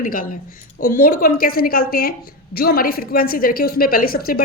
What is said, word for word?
निकालना है। और मोड को हम कैसे निकालते हैं, जो हमारी फ्रीक्वेंसी दे रखी है उसमें पहले सबसे